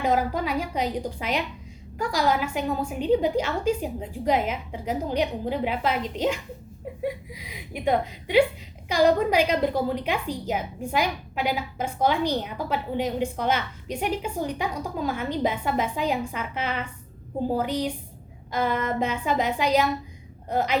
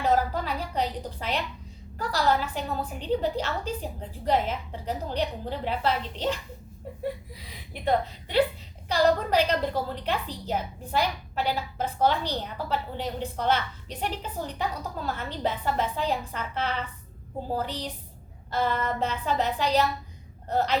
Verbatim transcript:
Ada orang tua nanya ke YouTube saya, kok kalau anak saya ngomong sendiri berarti autis ya? Enggak juga ya, tergantung lihat umurnya berapa gitu ya. Gitu. Terus kalaupun mereka berkomunikasi ya, misalnya pada anak prasekolah nih atau pada udah udah sekolah, biasanya dia kesulitan untuk memahami bahasa-bahasa yang sarkas, humoris, uh, bahasa-bahasa yang uh,